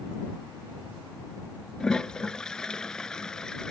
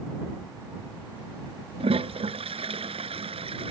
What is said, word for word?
(no speech)